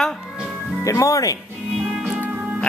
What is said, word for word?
Good morning.